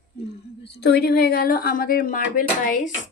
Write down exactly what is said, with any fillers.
তৈরি হয়ে গেল আমাদের মার্বেল পায়েস।